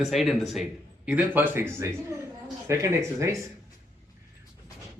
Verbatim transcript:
இந்த சைடு இந்த சைடு. இது ஃபர்ஸ்ட் எக்ஸசைஸ். Second exercise